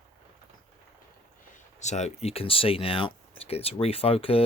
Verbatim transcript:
So you can see now, let's get it to refocus.